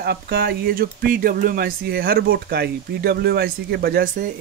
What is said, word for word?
आपका ये जो पी डब्ल्यू एम आई सी है हर बोट का ही पी डब्ल्यू एम आई सी के वजह से